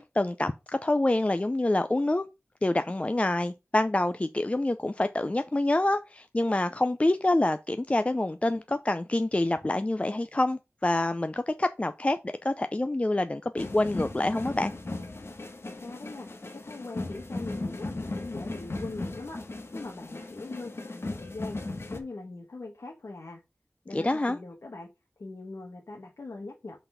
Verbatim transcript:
Từng tập có thói quen là giống như là uống nước đều đặn mỗi ngày, ban đầu thì, kiểu, giống như cũng phải tự nhắc mới nhớ á, nhưng mà không biết á là kiểm tra cái nguồn tin có cần kiên trì lặp lại như vậy hay không? Và mình có cái cách nào khác để có thể, giống như là, đừng có bị quên ngược lại hông á bạn? Thật ra đó nha, cái thói quen kiểm tra nhiều nguồn á, nó cũng dễ bị quên nhiều lắm á, nhưng mà bạn, kiểu như, phải dành thời gian, giống như là nhiều thói quen khác thôi à. Để Vậy mà đó duy hả? trì được đó bạn, thì nhiều người người ta đặt cái lời nhắc nhở